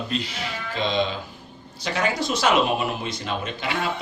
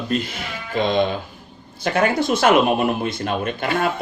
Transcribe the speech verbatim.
Lebih ke sekarang itu susah loh mau menemui sinau urip karena apa